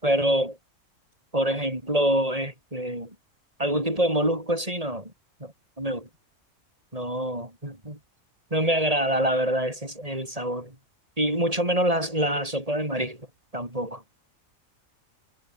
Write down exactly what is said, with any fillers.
pero, por ejemplo, este, algún tipo de molusco así, no, no, no me gusta. No, no me agrada, la verdad, ese es el sabor. Y mucho menos la, la sopa de marisco, tampoco.